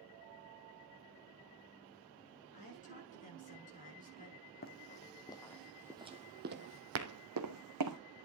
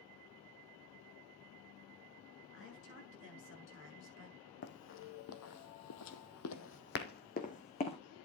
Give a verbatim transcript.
I've talked to them sometimes, but